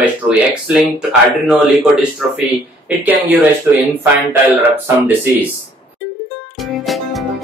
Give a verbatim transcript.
rise to X-linked adrenoleukodystrophy. It can give rise to infantile rupsome disease.